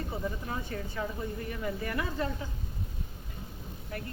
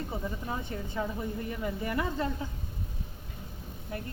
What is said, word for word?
ਕੁਦਰਤ ਨਾਲ ਛੇੜਛਾੜ ਹੋਈ ਹੋਈ ਹੈ, ਮਿਲਦੇ ਆ ਨਾ ਰਿਜ਼ਲਟ। ਹੈਗੀ